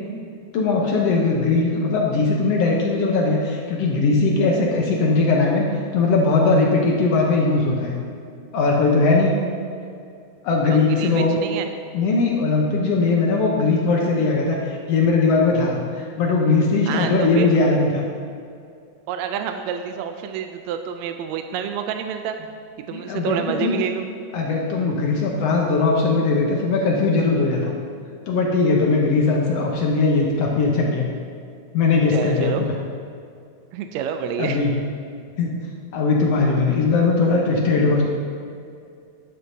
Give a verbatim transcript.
तुम ऑप्शन दे दो ग्री, मतलब जी से तुमने डायरेक्टली मुझे बता दिया, क्योंकि ग्रीसी के ऐसे ऐसी कंट्री का नाम है जो मतलब बहुत बार रिपीटेटिव बार में यूज होता है, और कोई तो है नहीं। अब तो ग्रीस वो, ग्रीनविच नहीं है? नहीं नहीं, ओलंपिक जो नेम है ना वो ग्रीस वर्ड से लिया गया था, ये मेरे दिमाग में था, बट वो ग्रीस से ही हाँ स्टार्ट हुआ तो ये फिर, मुझे याद नहीं था। और अगर हम गलती से ऑप्शन दे देते तो, तो मेरे को वो इतना भी मौका नहीं मिलता कि तुमसे थोड़े बट मजे भी ले लूं। अगर तुम ग्रीस और फ्रांस दोनों ऑप्शन में दे देते फिर मैं कंफ्यूज जरूर हो जाता। तो बट ठीक है, तो मैं ग्रीस आंसर ऑप्शन दिया, ये काफी अच्छा किया, मैंने गेस कर चलो लिया चलो। पूरा। चलो बढ़िया अभी है। अभी तुम्हारी बारी, इस बार मैं थोड़ा ट्विस्टेड हो।